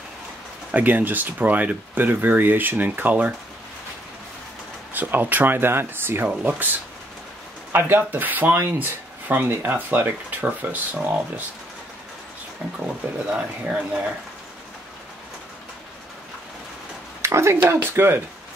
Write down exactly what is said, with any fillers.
Again, just to provide a bit of variation in color. So I'll try that, see how it looks. I've got the fines from the Athletic Turfus, so I'll just sprinkle a bit of that here and there. I think that's good.